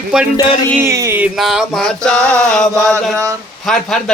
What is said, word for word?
पंढरी नामाचा बाजार फार फार